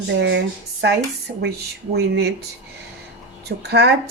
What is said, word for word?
the size which we need to cut.